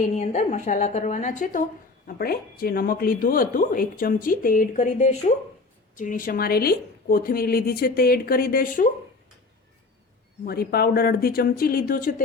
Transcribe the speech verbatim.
એની અંદર મસાલા કરવાના છે તો આપણે જે નમક લીધું હતું એક ચમચી તે એડ કરી દઈશું. ઝીણી સમારેલી કોથમીર લીધી છે તે એડ કરી દઈશું. મરી પાવડર અડધી ચમચી લીધો છે તે